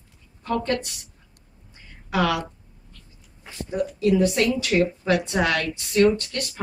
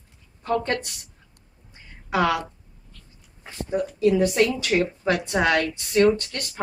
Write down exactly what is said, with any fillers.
pockets uh, in the same tube, but I sealed this part